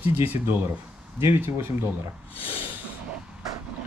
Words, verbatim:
десять долларов. девять и восемь доллара.